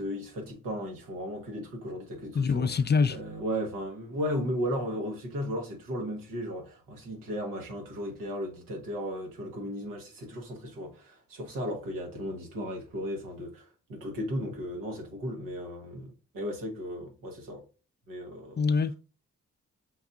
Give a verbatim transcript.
Euh, ils se fatiguent pas, hein, ils font vraiment que des trucs aujourd'hui, t'as que des C'est trucs du sur. recyclage. euh, ouais, enfin, ouais, ou, même- ou alors euh, recyclage, ou alors c'est toujours le même sujet, genre oh, c'est Hitler, machin, toujours Hitler, le dictateur, euh, tu vois, le communisme, c'est c'est toujours centré sur, sur ça, alors qu'il y a tellement d'histoires à explorer, enfin, de, de trucs et tout, donc euh, non, c'est trop cool, mais, euh, mais ouais, c'est vrai que, euh, ouais, c'est ça. Mais, euh, Ouais.